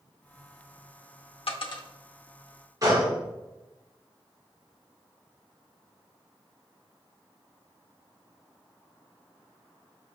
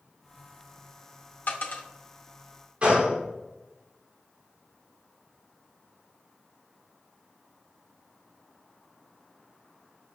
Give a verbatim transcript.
(no speech)